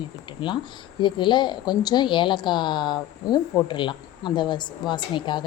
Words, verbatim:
விட்டுடலாம். இதுக்குள்ள கொஞ்சம் ஏலக்காயும் போட்டுடலாம் அந்த வாஸ் வாசனைக்காக.